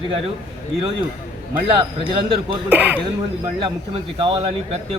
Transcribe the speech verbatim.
గారు ఈరోజు మళ్ళా ప్రజలందరూ కోరుకుంటున్నారు జగన్మోహన్ మళ్ళా ముఖ్యమంత్రి కావాలని ప్రతి